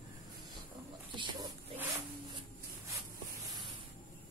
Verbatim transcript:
So much short there.